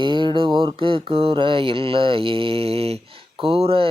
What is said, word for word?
தேடுவோர்க்கு குறையில்லையே. கூற